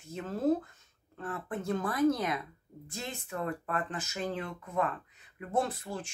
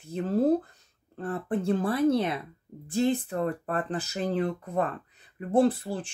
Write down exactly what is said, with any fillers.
ему понимание действовать по отношению к вам. В любом случае,